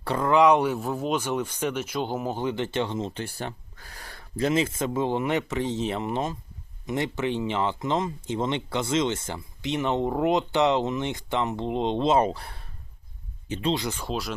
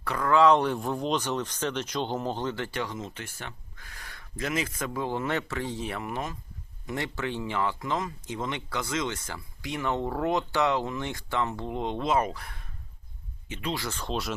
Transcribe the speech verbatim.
крали, вивозили все, до чого могли дотягнутися. Для них це було неприємно, неприйнятно, і вони казилися. Піна у рота, у них там було вау! І дуже схоже